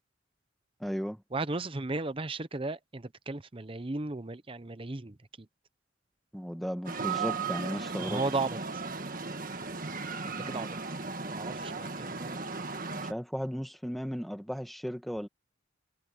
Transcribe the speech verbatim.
ايوه. واحد ونص في المية من ارباح الشركه، ده انت بتتكلم في ملايين ومل... يعني ملايين اكيد. هو ده بالظبط يعني، انا ما هو استغربت. ده عبط، ده كده عبط، ما اعرفش عملت ايه. مش عارف واحد ونص في المية من ارباح الشركة ولا